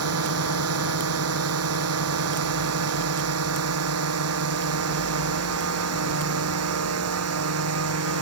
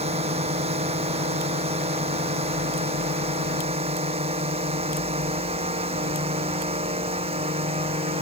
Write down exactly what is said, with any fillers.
(no speech)